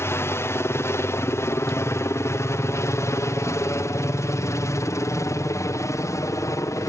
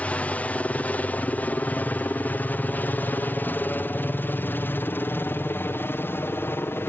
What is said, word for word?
(no speech)